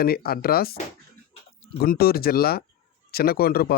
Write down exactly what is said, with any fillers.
address Guntur జిల్లా చిన్నకోండ్రపాలెం